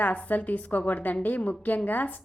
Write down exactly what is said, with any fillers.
అస్సలు తీసుకోకూడదండి. ముఖ్యంగా